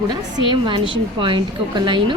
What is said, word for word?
కూడా same vanishing పాయింట్కి ఒక లైన్